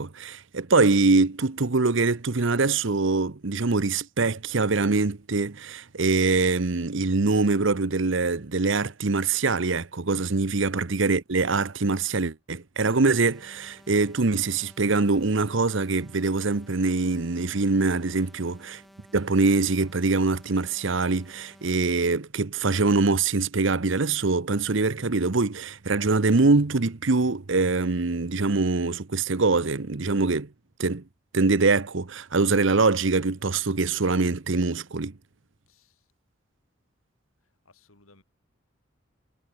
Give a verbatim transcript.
E poi tutto quello che hai detto fino ad adesso, diciamo, rispecchia veramente ehm, il nome proprio del- delle arti marziali, ecco, cosa significa praticare le arti marziali. Era come se eh, tu mi stessi spiegando una cosa che vedevo sempre nei, nei film, ad esempio giapponesi che praticavano arti marziali e che facevano mosse inspiegabili. Adesso penso di aver capito, voi ragionate molto di più, ehm, diciamo, su queste cose. Diciamo che ten- tendete, ecco, ad usare la logica piuttosto che solamente i muscoli. Assolutamente.